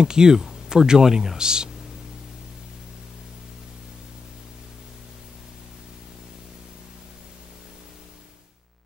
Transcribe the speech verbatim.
Thank you for joining us.